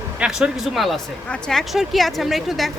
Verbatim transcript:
একশোর কিছু মাল আছে। আচ্ছা একশোর কি আছে আমরা একটু দেখ